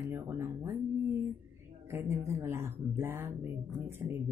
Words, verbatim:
Ano ako ng one year. Kahit minsan wala akong vlog, minsan